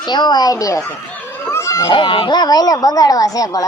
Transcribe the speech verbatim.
કેવો આઈડિયા છે? હે ભાઈ ને બગાડવા છે પણ